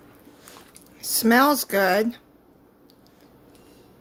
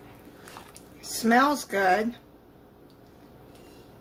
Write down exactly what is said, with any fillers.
Smells good.